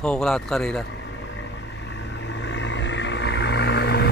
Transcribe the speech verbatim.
Fevkalade karıyla.